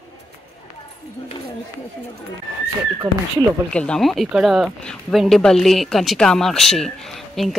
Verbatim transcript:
So ఇక్కడ నుంచి లోపలికి వెళ్దాము. ఇక్కడ వెండి బల్లి, కంచి కామాక్షి, ఇంకా